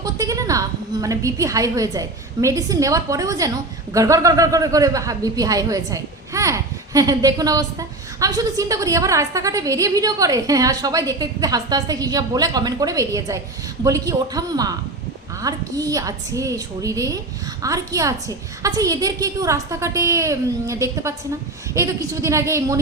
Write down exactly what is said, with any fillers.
করতে গেলে না মানে বিপি হাই হয়ে যায়, মেডিসিন নেওয়ার পরেও যেন গড়গড় গড়গড় করে করে বিপি হাই হয়ে যায়। হ্যাঁ দেখুন অবস্থা। আমি শুধু চিন্তা করি আবার রাস্তাঘাটে বেরিয়ে ভিডিও করে, আর সবাই দেখতে দেখতে হাসতে হাসতে হিসাব বলে কমেন্ট করে বেরিয়ে যায়। বলি কি ও ঠাম্মা আর কি আছে শরীরে, আর কি আছে? আচ্ছা এদেরকে কেউ রাস্তাঘাটে দেখতে পাচ্ছে না? এই তো কিছুদিন আগে